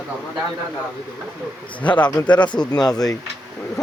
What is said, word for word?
Sir আপনি তো এরা সুদ না আছেই।